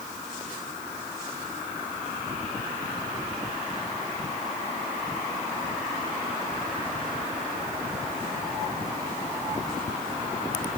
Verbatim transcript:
(no speech)